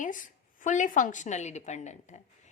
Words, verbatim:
is fully functionally dependent है.